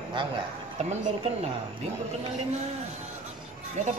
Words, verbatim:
Paham nggak? Temen baru kenal, dia baru kenal dia mah.